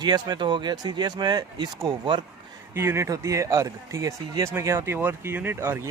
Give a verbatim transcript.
CGS में तो हो गया, सीजीएस में इसको वर्क की यूनिट होती है अर्ग, ठीक है। सीजीएस में क्या होती है? वर्क की यूनिट अर्ग।